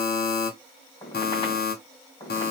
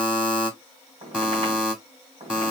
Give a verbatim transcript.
(no speech)